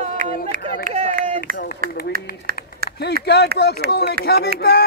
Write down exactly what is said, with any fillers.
Oh, look at Alex themselves through the weed. Keep going, Broxbourne, they're coming back!